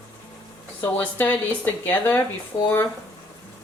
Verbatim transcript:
So we'll stir these together before